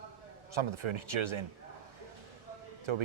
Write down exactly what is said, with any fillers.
some of the furniture's in.